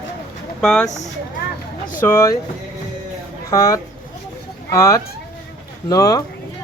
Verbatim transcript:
পাঁচ ছয় সাত আঠ ন